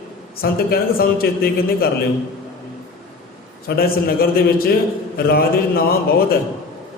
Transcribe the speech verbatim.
ਸੰਤ ਕਹਿਣਗੇ ਸਾਨੂੰ ਚੇਤੇ ਕਹਿੰਦੇ ਕਰ ਲਿਓ। ਸਾਡਾ ਇਸ ਨਗਰ ਦੇ ਵਿੱਚ ਰਾਜ ਦੇ ਵਿੱਚ ਨਾਂ ਬਹੁਤ ਹੈ,